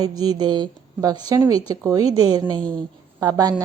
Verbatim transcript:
ਜੀ ਦੇ ਬਖਸ਼ਣ ਵਿੱਚ ਕੋਈ ਦੇਰ ਨਹੀਂ। ਬਾਬਾ